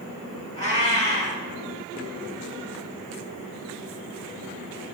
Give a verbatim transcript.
(no speech)